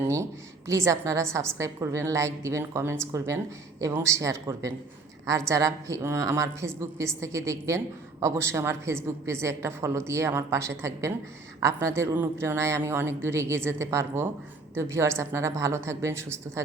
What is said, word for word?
নি প্লিজ আপনারা সাবস্ক্রাইব করবেন, লাইক দিবেন, কমেন্টস করবেন এবং শেয়ার করবেন। আর যারা আমার ফেসবুক পেজ থেকে দেখবেন অবশ্যই আমার ফেসবুক পেজে একটা ফলো দিয়ে আমার পাশে থাকবেন। আপনাদের অনুপ্রেরণায় আমি অনেক দূর এগিয়ে যেতে পারবো। তো ভিউয়ার্স, আপনারা ভালো থাকবেন, সুস্থ থাকবেন।